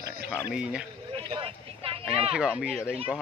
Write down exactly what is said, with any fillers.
Đấy, họa mi nhé. Anh em thích họa mi ở đây có